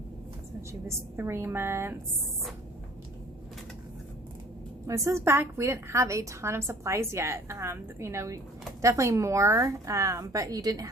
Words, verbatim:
So she was three months. This was back, we didn't have a ton of supplies yet. Um, you know, definitely more, um, but you didn't